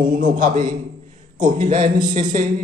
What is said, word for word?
মৌনভাবে কহিলেন শেষে